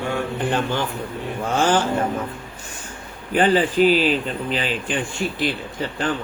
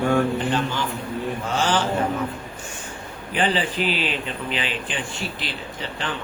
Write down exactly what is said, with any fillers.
အလမလို့ပါအလမရလရှိရင်တို့များရဲ့ကြံရှိတဲ့တက်တမ်း